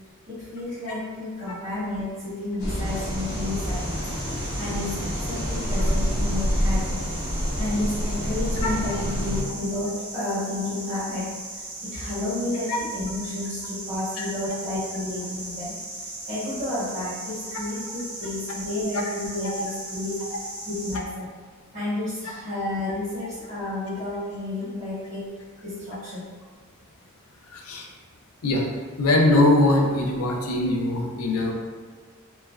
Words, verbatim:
It feels like a companion sitting beside me in silence, and is absolutely present in what has been, and is encouragement that I do without uh, thinking ahead. It allows me that the emotions to pass without like labeling them. A good or bad, it's creates space where I feel like a space with myself, and it's uh, resets uh, without needing like a distraction. Yeah, when no one is watching you in a